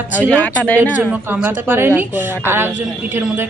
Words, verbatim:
ছিল, চুলের জন্য কামড়াতে পারেনি। আর একজন পিঠের মধ্যে